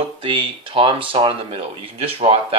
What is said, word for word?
Put the time sign in the middle. You can just write that.